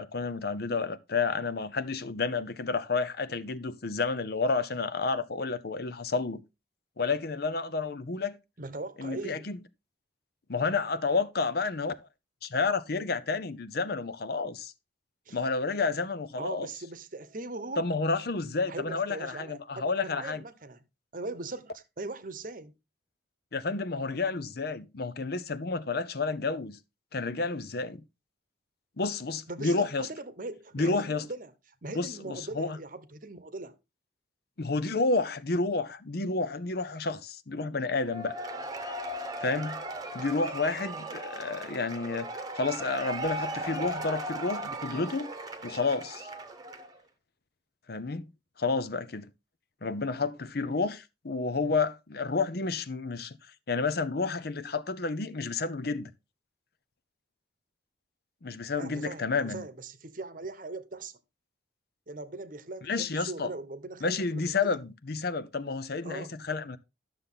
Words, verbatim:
أكوان متعددة ولا بتاع، أنا ما حدش قدامي قبل كده راح رايح قتل جده في الزمن اللي ورا عشان أعرف أقول لك هو إيه اللي حصل له، ولكن اللي أنا أقدر أقوله لك متوقع إن في إيه؟ أكيد، ما هو أنا أتوقع بقى إن هو مش هيعرف يرجع تاني للزمن وما خلاص، ما هو لو رجع زمن اه بس وخلاص بس تاثيره هو طب ما هو راح له إزاي؟ طب هيبقى أنا هقول لك على حاجة بقى، هقول لك على حاجة المكنه. ايوه ايوه بالظبط، هيروح له ازاي؟ يا فندم، ما هو رجع له إزاي؟ ما هو كان لسه أبوه ما اتولدش ولا اتجوز، كان رجع له إزاي؟ بص بص دي روح يا اسطى، دي روح يا اسطى، بص بص هو يا عبد، هي دي المعضله. ما هو دي روح دي روح دي روح دي روح شخص، دي روح بني آدم بقى، فاهم؟ دي روح واحد يعني خلاص ربنا حط فيه الروح، ضرب فيه الروح بقدرته وخلاص، فاهمني؟ خلاص بقى كده ربنا حط فيه الروح، وهو الروح دي مش مش يعني مثلا روحك اللي اتحطت لك دي مش بسبب جدك، مش بسبب جدك تماما، بس في في عمليه حيويه بتحصل، يعني ربنا بيخلق. ماشي يا اسطى، ماشي، دي سبب دي سبب طب ما هو سيدنا عيسى اتخلق من